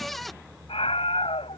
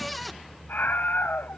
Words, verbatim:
(no speech)